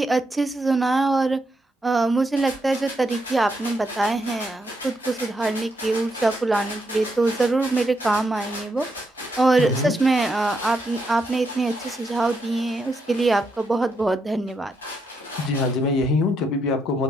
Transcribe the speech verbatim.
अच्छे से सुना है और अ, मुझे लगता है जो तरीके आपने बताए हैं खुद को सुधारने के, ऊर्जा को लाने के लिए तो ज़रूर मेरे काम आएँगे वो। और हुँ, हुँ। सच में अ, आप आपने इतने अच्छे सुझाव दिए हैं उसके लिए आपका बहुत-बहुत धन्यवाद। जी हाँ, जी मैं यहीं हूँ, जभी भी आपको मद